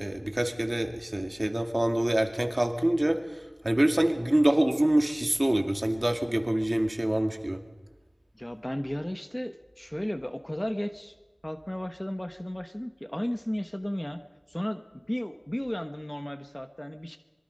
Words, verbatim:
e, birkaç kere işte şeyden falan dolayı erken kalkınca hani böyle sanki gün daha uzunmuş hissi oluyor. Böyle sanki daha çok yapabileceğim bir şey varmış gibi. Ya ben bir ara işte şöyle ve o kadar geç kalkmaya başladım başladım başladım ki aynısını yaşadım ya. Sonra bir bir uyandım normal bir saatte hani bir